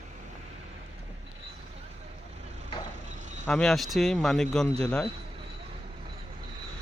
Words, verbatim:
আমি আসছি মানিকগঞ্জ জেলায়।